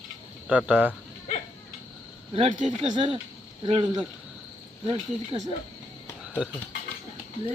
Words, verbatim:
टाटा. रडते कसं रडून रडते कसं